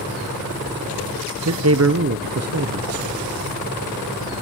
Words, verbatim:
This Saberoo was persuaded.